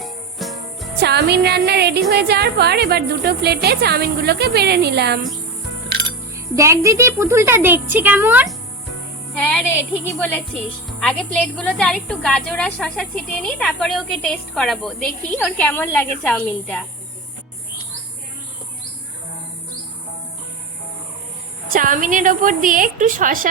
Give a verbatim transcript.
Chowmein রান্না ready হয়ে যাওয়ার পর এবার দুটো প্লেটে চাউমিনগুলোকে বেড়ে নিলাম। দেখ দিদি, পুতুলটা দেখছে কেমন? হ্যাঁ রে, ঠিকই বলেছিস। আগে প্লেটগুলোতে আরেকটু গাজর আর শসা ছিটিয়ে নিই, তারপরে ওকে টেস্ট করাবো, দেখি ওর কেমন লাগে চাউমিনটা। চাউমিনের ওপর দিয়ে একটু শসা